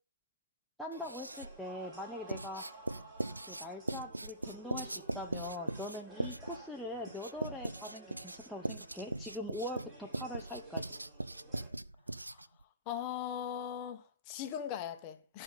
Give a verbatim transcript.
딴다고 했을 때 만약에 내가 그 날짜를 변동할 수 있다면 너는 이 코스를 몇 월에 가는 게 괜찮다고 생각해? 지금 오월부터 팔월 사이까지. 어, 지금 가야 돼.